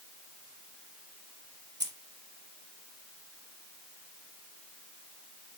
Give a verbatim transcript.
(no speech)